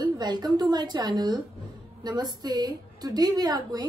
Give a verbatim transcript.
Welcome to my channel. Namaste. Today we are going